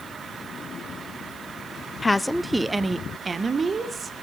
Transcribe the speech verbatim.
Hasn't he any enemies?